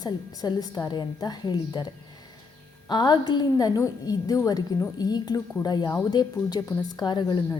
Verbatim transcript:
ಸಲ್ ಸಲ್ಲಿಸ್ತಾರೆ ಅಂತ ಹೇಳಿದ್ದಾರೆ. ಆಗ್ಲಿಂದನೂ ಇದುವರೆಗೂ ಈಗಲೂ ಕೂಡ ಯಾವುದೇ ಪೂಜೆ ಪುನಸ್ಕಾರಗಳು